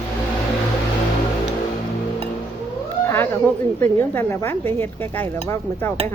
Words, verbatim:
อากับหกอึ่งตึงยังสั่นละบ้านไปเฮ็ดใกล้ๆแล้วว่ามื้อเช้าไป